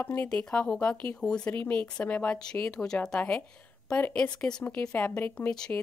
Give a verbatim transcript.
आपने देखा होगा कि होजरी में एक समय बाद छेद हो जाता है, पर इस किस्म के फैब्रिक में छेद